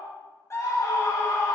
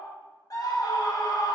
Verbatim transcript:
(no speech)